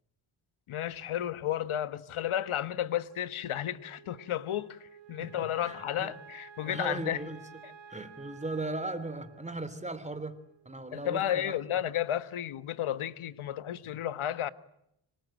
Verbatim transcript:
ماشي، حلو الحوار ده، بس خلي بالك لعمتك بس ترشد عليك تروح تقول لابوك ان انت ولا رحت حلقت وجيت عندها. ايوه بالظبط. بالظبط. انا انا أنا هرسيها على الحوار ده. انا هقول لها انت بقى بص ايه، انا قول لها انا جايب اخري وجيت اراضيكي، فما تروحيش تقولي له حاجه.